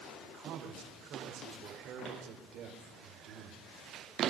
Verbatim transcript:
common occurrences where heretics of death